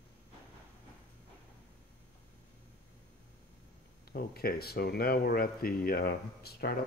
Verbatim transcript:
Okay, so now we're at the uh, startup